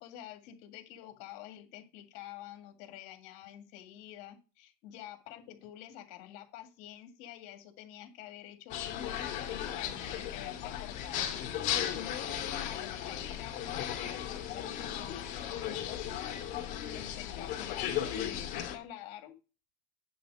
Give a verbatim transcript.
O sea, si tú te equivocabas, él te explicaba, no te regañaba enseguida. Ya para que tú le sacaras la paciencia, ya eso tenías que haber hecho varias veces y haberte portado bien. O sea, él era una persona espectacular. ¿Y te trasladaron?